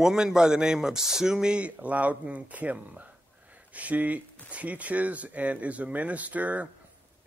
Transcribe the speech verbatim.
woman by the name of Sumi Loudon Kim. She teaches and is a minister